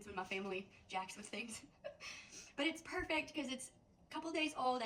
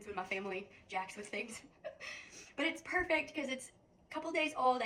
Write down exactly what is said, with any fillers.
with my family jacks with things. But it's perfect because it's a couple days old.